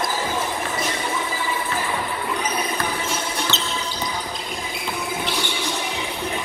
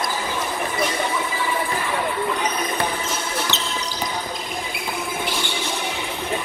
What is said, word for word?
(no speech)